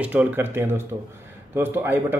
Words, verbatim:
install करते हैं दोस्तों दोस्तों आई बटन